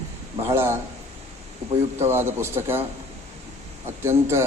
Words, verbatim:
ಬಹಳ ಉಪಯುಕ್ತವಾದ ಪುಸ್ತಕ, ಅತ್ಯಂತ